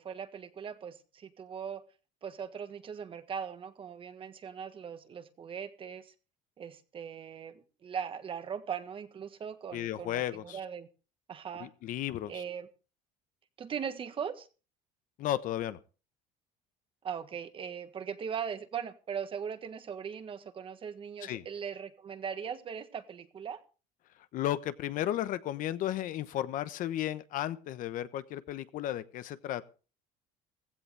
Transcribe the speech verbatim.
fue la película, pues sí tuvo, pues otros nichos de mercado, ¿no? Como bien mencionas, los los juguetes, este, la la ropa, ¿no? Incluso con con la Videojuegos, figura de li ajá, libros. eh, ¿tú tienes hijos? No, todavía no. Ah, okey, eh, porque te iba a deci bueno, pero seguro tienes sobrinos o conoces niños, Sí. ¿les recomendarías ver esta película? Lo que primero les recomiendo es, eh, informarse bien antes de ver cualquier película de qué se trata